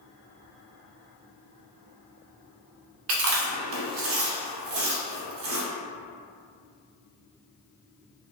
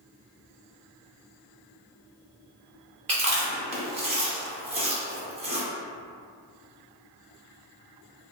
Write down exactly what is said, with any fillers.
(no speech)